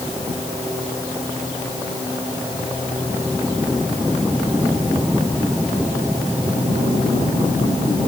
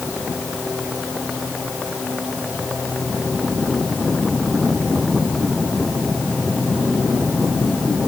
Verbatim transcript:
(no speech)